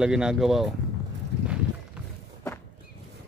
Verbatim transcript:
Lagi nagawa oh.